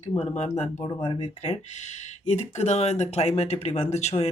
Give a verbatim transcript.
மனமார்ந்த அன்போடு வரவேற்கிறேன். எதுக்கு தான் இந்த கிளைமேட் இப்படி வந்துச்சோ